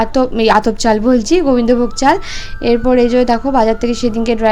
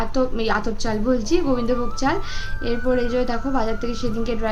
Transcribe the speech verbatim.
আতপ আতপ চাল বলছি গোবিন্দভোগ চাল। এরপর এই যে দেখো বাজার থেকে সেদিনকে ড্রাই